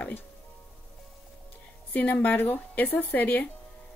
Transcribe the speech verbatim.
Sin embargo, esa serie